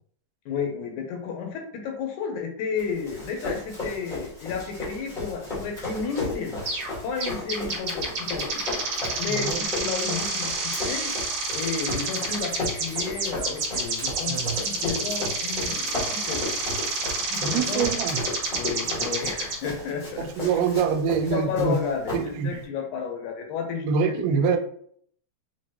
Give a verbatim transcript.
Oui, oui, Better Call en fait, Better Call Saul était déjà, c'était il a été créé pour pour être une mini-série, pas une série complète identique. Mais puisqu'il a eu beaucoup de succès et ils ont pu la continuer avec, heu, je pense six saisons, six six saisons. six dix saisons. saisons? Oui, oui. Je le regardais Tu vas pas le regarder, je sais que tu vas pas le regarder. Toi, tu es Breaking Bad.